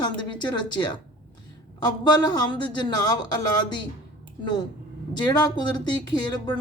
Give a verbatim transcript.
ਛੰਦ ਵਿੱਚ ਰਚਿਆ। ਅੱਵਲ ਹਮਦ ਜਨਾਬ ਅਲਾਦੀ ਨੂੰ ਜਿਹੜਾ ਕੁਦਰਤੀ ਖੇਲ